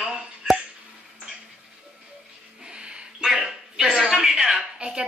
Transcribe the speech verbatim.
Bueno, yo soy complicada. Es que